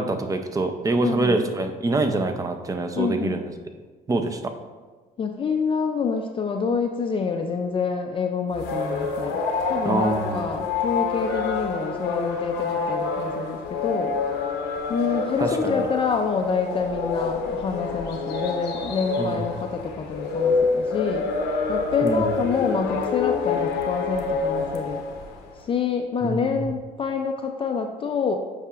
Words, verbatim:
タとか行くと英語喋れる人がいないんじゃないかなっていうのは予想できるんですけど、どうでした？いや、フィンランドの人はドイツ人より全然英語うまいと思います。多分なんか統計的にもそういうデータがあったような感じなんですけど、うん、ヘルシンキだったらもう大体みんな話せますね。年配の方とかでも話せたし、ラッペンなんかもまあ学生だったら ひゃくパーセント 話せるし、まだ年配の方だと